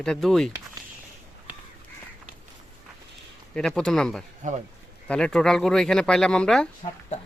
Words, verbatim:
এটা দুই, এটা প্রথম নাম্বার। হ্যাঁ ভাই। তাহলে টোটাল গরু এখানে পাইলাম আমরা সাতটা।